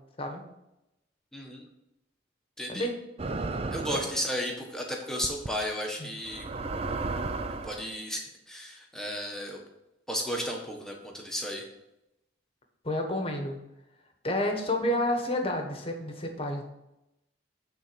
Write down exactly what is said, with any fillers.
sabe? Uhum. É Entendi. bem... Eu gosto disso aí, por- até porque eu sou pai. Eu acho que pode. É, eu posso gostar um pouco, né, por conta disso aí. Eu recomendo. É sobre a ansiedade de ser, de ser pai.